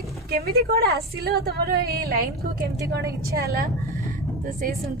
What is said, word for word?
केमिति कोन आसिलो तमरो ए लाइन को केमिति कोन इच्छा हला तो से